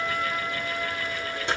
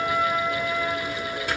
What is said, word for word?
(no speech)